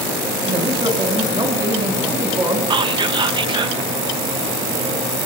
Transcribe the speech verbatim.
On de Harnica.